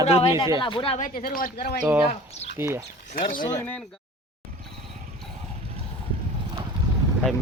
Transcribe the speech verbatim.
દૂધની છે તો પીએ.